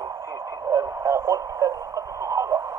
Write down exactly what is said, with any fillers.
في في العقول كتابة مقدس محرف.